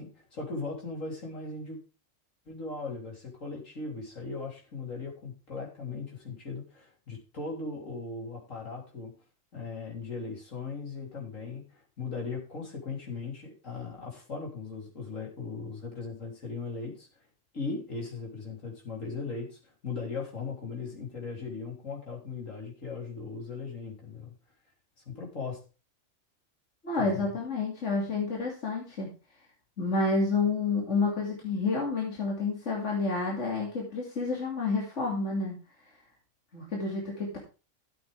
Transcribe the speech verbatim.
Só que o voto não vai ser mais individual, ele vai ser coletivo. Isso aí eu acho que mudaria completamente o sentido de todo o aparato é, de eleições e também mudaria consequentemente a, a forma como os, os, os representantes seriam eleitos, e esses representantes, uma vez eleitos, mudaria a forma como eles interagiriam com aquela comunidade que ajudou os a eleger, entendeu? São propostas. Não, exatamente, eu achei interessante. Mas um- uma coisa que realmente ela tem que ser avaliada é que precisa de uma reforma, né? Porque do jeito que tá